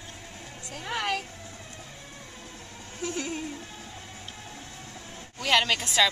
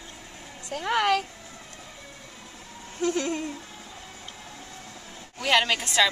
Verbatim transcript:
Say hi. We had to make a Starbucks.